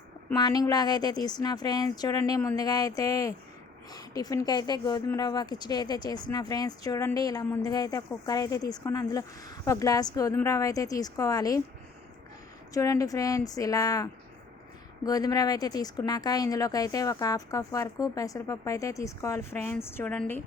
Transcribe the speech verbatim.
Morning vlog అయితే తీస్తున్నా friends. చూడండి, ముందుగా అయితే టిఫిన్కి అయితే గోధుమ రవ్వ కిచిడి అయితే చేస్తున్నా ఫ్రెండ్స్. చూడండి, ఇలా ముందుగా అయితే కుక్కర్ అయితే తీసుకొని అందులో ఒక గ్లాస్ గోధుమ రవ్వ అయితే తీసుకోవాలి. చూడండి ఫ్రెండ్స్, ఇలా గోధుమ రవ్వ అయితే తీసుకున్నాక ఇందులోకి అయితే ఒక హాఫ్ కప్ వరకు పెసరపప్పు అయితే తీసుకోవాలి ఫ్రెండ్స్. చూడండి,